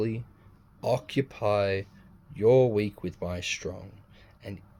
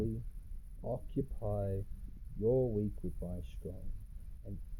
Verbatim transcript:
Occupy your week with my strong, and